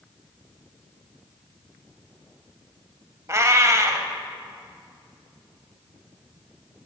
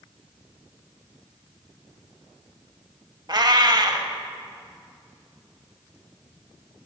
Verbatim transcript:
(no speech)